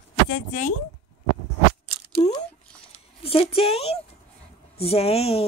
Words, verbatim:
Is that Zane? Hmm? Is that Zane? Zane.